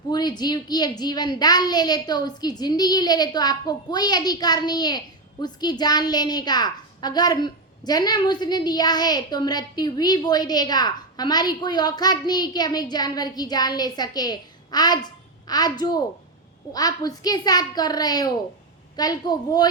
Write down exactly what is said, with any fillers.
पूरे जीव की एक जीवन दान ले ले तो, उसकी ज़िंदगी ले ले तो आपको कोई अधिकार नहीं है उसकी जान लेने का। अगर जन्म उसने दिया है तो मृत्यु भी वही देगा। हमारी कोई औकात नहीं कि हम एक जानवर की जान ले सके। आज आज जो आप उसके साथ कर रहे हो, कल को वो